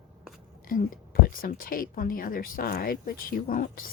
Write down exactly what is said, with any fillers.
and put some tape on the other side, but she won't